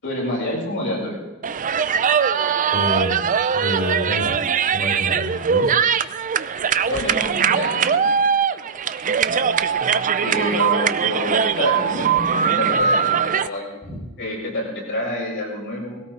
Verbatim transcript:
¿Tú eres más de iPhone o de Android? Nice! You can tell because the catcher didn't even confirm where the play was. ¿Qué tal? ¿Te trae algo nuevo?